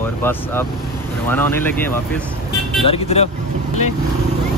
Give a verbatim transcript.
और बस अब रवाना होने लगे हैं वापस घर की तरफ।